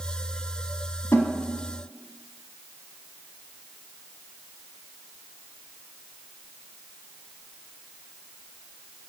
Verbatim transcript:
(no speech)